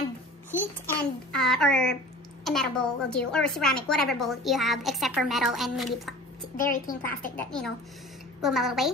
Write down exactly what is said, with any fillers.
heat and uh, or a metal bowl will do, or a ceramic, whatever bowl you have, except for metal and maybe very clean plastic that, you know, will melt away.